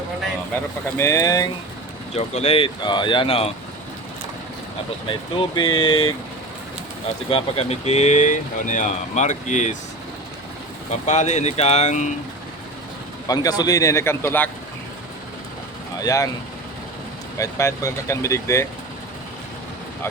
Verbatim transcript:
Uh, meron pa kaming chocolate. Uh, ayan o. Oh. Tapos may tubig. Uh, siguro pa kami kay ano yan, Marquis. Pampali ini kang panggasolina ini kang tulak. Uh, ayan. Pahit-pahit pagkakan midigde.